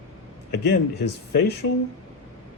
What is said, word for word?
Again, his facial